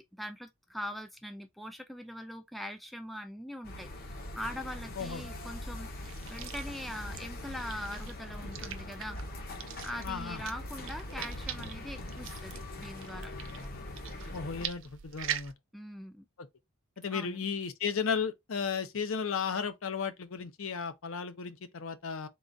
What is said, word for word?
దాంట్లో కావాల్సినన్ని పోషక విలువలు, కాల్షియం అన్నీ ఉంటాయి. ఆడవాళ్ళకి ఓహో! కొంచెం వెంటనే ఆహ్, ఎముకల అరుగుదల ఉంటుంది గదా! అది ఆహా! రాకుండా కాల్షియం అనేది ఎక్కువిస్తది దీని ద్వారా. ఓహో! ఇలాంటి ఫుడ్ ద్వారా అన్నమాట. హ్మ్. ఓకే. అయితే మీరు అవును. ఈ సీజనల్ ఆహ్, సీజనల్ ఆహారపు అలవాట్ల గురించి, ఆ ఫలాల గురించి, తర్వాత